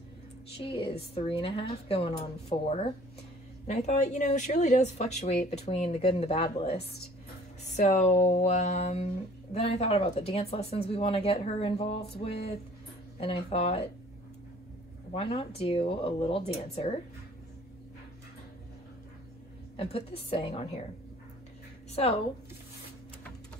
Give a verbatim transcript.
She is three and a half going on four. And I thought, you know, she really does fluctuate between the good and the bad list. So um, then I thought about the dance lessons we want to get her involved with. And I thought, why not do a little dancer and put this saying on here. So